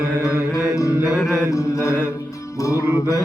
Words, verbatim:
eller eller gurbet